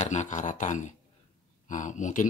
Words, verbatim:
karena karatane. Nah, mungkin